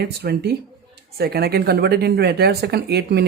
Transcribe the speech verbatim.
It's twenty second. I can convert it into entire second. eight minutes.